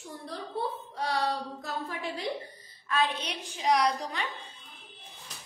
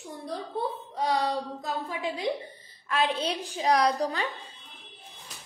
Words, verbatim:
সুন্দর, খুব কমফোর্টেবল। আর এর তোমার